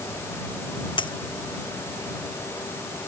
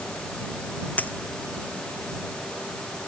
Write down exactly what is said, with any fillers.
(no speech)